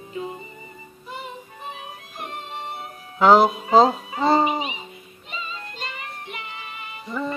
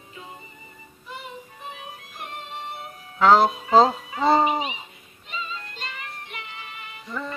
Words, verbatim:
Oh, oh, oh.